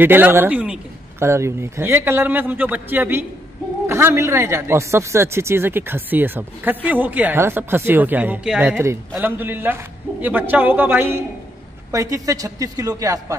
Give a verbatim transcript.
Detail वगैरह unique है, colour unique है। ये कलर में समझो बच्चे अभी कहाँ मिल रहे हैं ज्यादा। और सबसे अच्छी चीज है कि खस्सी है, सब खस्सी होके आए, सब खस्सी होके आए, बेहतरीन अल्हम्दुलिल्लाह। ये बच्चा होगा भाई पैंतीस से छत्तीस किलो के आसपास।